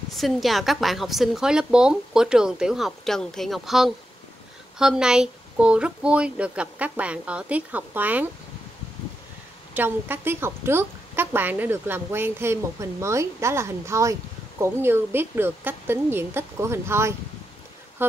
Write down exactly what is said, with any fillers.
Xin chào các bạn học sinh khối lớp bốn của trường tiểu học Trần Thị Ngọc Hân. Hôm nay cô rất vui được gặp các bạn ở tiết học toán. Trong các tiết học trước, các bạn đã được làm quen thêm một hình mới, đó là hình thoi, cũng như biết được cách tính diện tích của hình thoi. Hôm